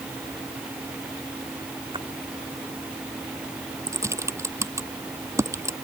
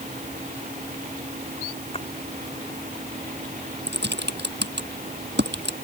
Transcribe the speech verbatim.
(no speech)